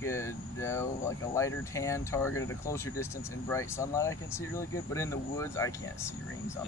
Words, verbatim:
a, uh, like a lighter tan target at a closer distance in bright sunlight, I can see really good, but in the woods, I can't see rings on